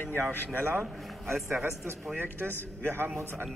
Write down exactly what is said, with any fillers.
ein Jahr schneller als der Rest des Projektes. Wir haben uns an